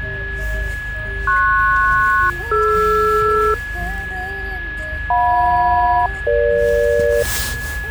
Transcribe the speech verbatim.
(no speech)